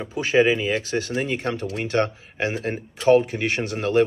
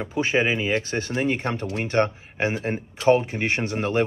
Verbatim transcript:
push out any excess, and then you come to winter and, and cold conditions and the level